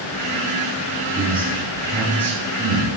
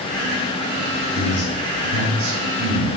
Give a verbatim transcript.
His hands clean.